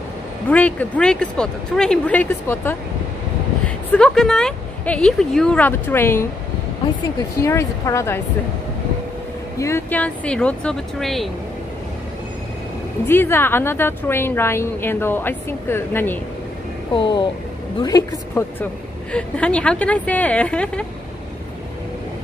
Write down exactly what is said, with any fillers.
ブレイク、ブレイクスポット。トレインブレイクスポット。すごくない？え、if you love train, I think here is paradise. You can see lots of train. These are another train line and I think 何こうブレイクスポット何 How can I say